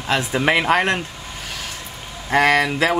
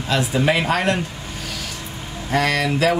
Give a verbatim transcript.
as the main island, and there